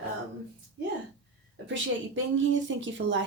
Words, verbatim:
um, yeah, appreciate you being here. Thank you for liking